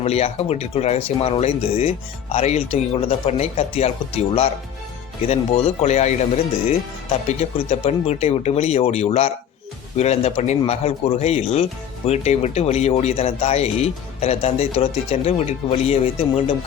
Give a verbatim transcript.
வழியாக வீட்டிற்குள் ரகசியமாக நுழைந்து அறையில் தூங்கிக் கொண்டிருந்த பெண்ணை கத்தியால் குத்தியுள்ளார். இதன்போது கொலையாளியிடமிருந்து தப்பிக்க குறித்த பெண் வீட்டை விட்டு வெளியே ஓடியுள்ளார். உயிரிழந்த பெண்ணின் மகள் கூறுகையில், வீட்டை விட்டு வெளியே ஓடிய தனது தாயை தனது தந்தை துரத்தி சென்று வீட்டிற்கு வெளியே வைத்து மீண்டும்